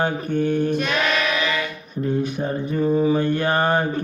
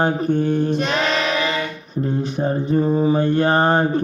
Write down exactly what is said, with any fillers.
की, श्री सरजू मैया की।